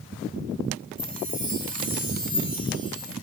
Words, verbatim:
(no speech)